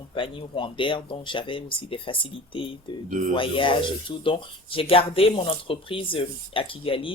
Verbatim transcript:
compagnie rwandaire, donc j'avais aussi des facilités de, de, de voyage, de voyage et tout. Donc j'ai gardé mon entreprise à Kigali.